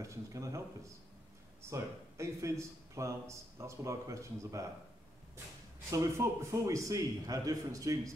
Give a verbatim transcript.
Question's going to help us. So, aphids, plants, that's what our question's about. So before, before we see how different students